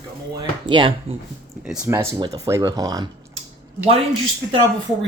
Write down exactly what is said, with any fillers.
Gum away. Yeah, it's messing with the flavor. Hold on. Why didn't you spit that out before we